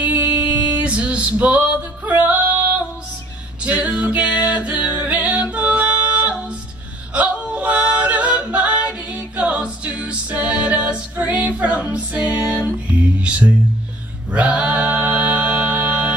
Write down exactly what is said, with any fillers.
Jesus bore the cross, together in the lost. Oh, what a mighty cost to set us free from sin. He said, rise.